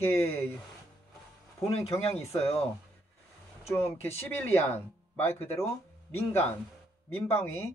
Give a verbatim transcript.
이렇게 보는 경향이 있어요. 좀 이렇게 시빌리안, 말 그대로 민간, 민방위